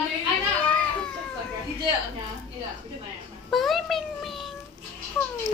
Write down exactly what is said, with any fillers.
I know, right? You do. Yeah, you do. Because I am. Bye, Ming Ming.